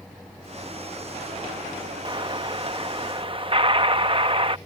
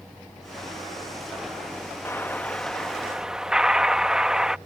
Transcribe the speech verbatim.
(no speech)